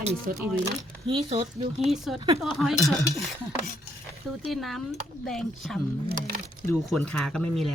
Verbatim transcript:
นี่สดอีหลีฮีสดอยู่ฮีสดก็หอยสดดูที่น้ำแดงฉ่ำเลยดูขนขาก็ไม่มีแล้ว